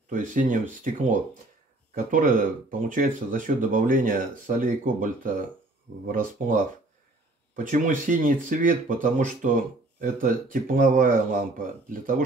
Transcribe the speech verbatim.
то есть синее стекло, которое получается за счет добавления солей кобальта в расплав. Почему синий цвет? Потому что это тепловая лампа. Для того,